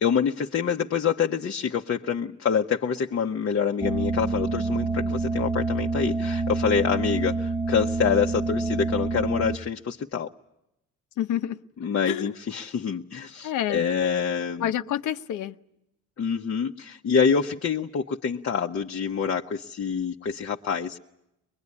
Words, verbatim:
Eu manifestei, mas depois eu até desisti, que eu falei pra mim falei até conversei com uma melhor amiga minha que ela falou: "Eu torço muito pra que você tenha um apartamento aí". Eu falei: "Amiga, cancela essa torcida que eu não quero morar de frente para o hospital". Mas enfim, É, eh pode acontecer. Uhum. E aí eu fiquei um pouco tentado de morar com esse com esse rapaz.